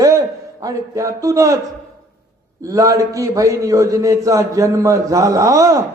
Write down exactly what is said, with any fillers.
आणि त्यातूनच लाडकी बहीण योजनेचा जन्म झाला.